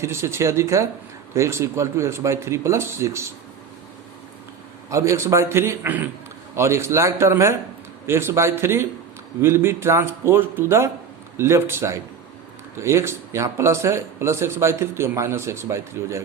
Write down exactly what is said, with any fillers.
Three से छः अधिक है तो x equal to x by three plus six. अब एक्स बाई थ्री और एक्स लाइक टर्म है तो x by three will be transpose to the left side, तो एक्स यहाँ प्लस है, प्लस एक्स बाई थ्री तो ये माइनस एक्स बाई थ्री हो जाएगा।